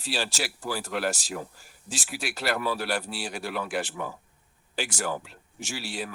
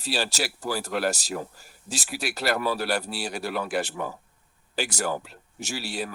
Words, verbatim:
Vérifie un checkpoint relation. Discutez clairement de l'avenir et de l'engagement. Exemple, Julie et